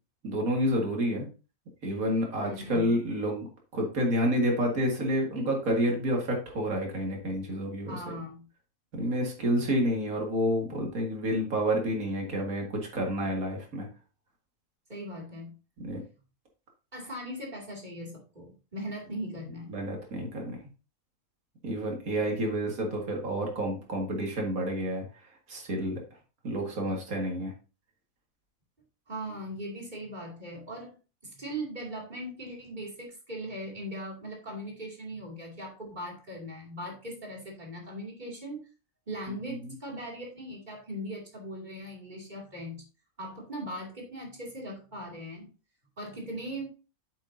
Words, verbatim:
दोनों ही ज़रूरी है। इवन आजकल लोग खुद पे ध्यान नहीं दे पाते, इसलिए उनका करियर भी अफेक्ट हो रहा है कहीं ना कहीं चीज़ों की वजह से। हाँ। उनमें स्किल्स ही नहीं है, और वो बोलते हैं कि विल पावर भी नहीं है कि हमें कुछ करना है लाइफ में। सही बात है। ये आसानी से पैसा चाहिए सबको, मेहनत नहीं करना है। मेहनत नहीं करनी। इवन एआई की वजह से तो फिर और कंपटीशन बढ़ गया है। स्टिल लोग समझते नहीं है। हाँ, ये भी सही बात है। और स्किल डेवलपमेंट के लिए एक बेसिक स्किल है इंडिया, मतलब कम्युनिकेशन ही हो गया, कि आपको बात करना है, बात किस तरह से करना है। कम्युनिकेशन लैंग्वेज का बैरियर नहीं है कि आप हिंदी अच्छा बोल रहे हैं या इंग्लिश या फ्रेंच। आप अपना बात कितने अच्छे से रख पा रहे हैं, और कितने